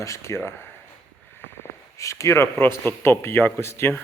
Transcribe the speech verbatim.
Шкіра. Шкіра просто топ якості.